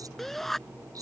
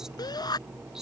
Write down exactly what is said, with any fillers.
(no speech)